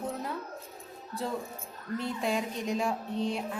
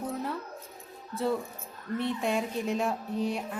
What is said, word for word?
पूर्ण जो मी तयार केलेला हे